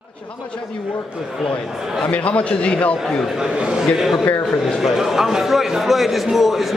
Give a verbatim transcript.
How much have you worked with Floyd? I mean, how much has he helped you get prepared for this fight? Um, Floyd, Floyd is more is